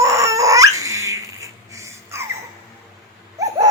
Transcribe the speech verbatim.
(no speech)